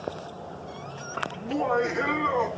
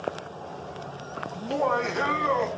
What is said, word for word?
Why, hello!